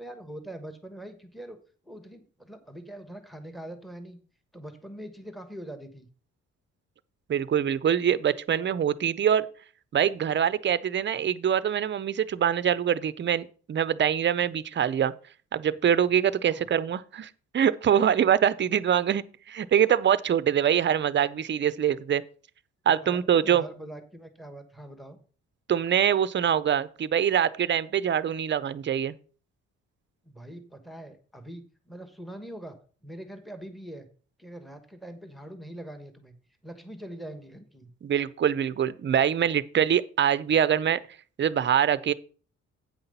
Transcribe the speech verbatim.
यार होता है बचपन में भाई, क्योंकि यार वो उतनी मतलब अभी क्या है, उतना खाने का आदत तो है नहीं, तो बचपन में ये चीजें काफी हो जाती थी। बिल्कुल बिल्कुल, ये बचपन में होती थी। और भाई घर वाले कहते थे ना, एक दो बार तो मैंने मम्मी से छुपाना चालू कर दिया कि मैं मैं बता ही नहीं रहा, मैं बीज खा लिया। अब जब पेड़ उगेगा तो कैसे करूंगा वो वाली बात आती थी दिमाग में। लेकिन तब बहुत छोटे थे भाई, हर मजाक भी सीरियस लेते थे। अब तुम यार सोचो, हर मजाक की मैं क्या बात, हाँ बताओ। तुमने वो सुना होगा कि भाई रात के टाइम पे झाड़ू नहीं लगानी चाहिए। भाई पता है अभी, मतलब सुना नहीं होगा, मेरे घर पे अभी भी है कि अगर रात के टाइम पे झाड़ू नहीं लगानी है तुम्हें, लक्ष्मी चली जाएंगी घर की। बिल्कुल बिल्कुल भाई, मैं लिटरली आज भी अगर मैं जैसे बाहर अकेले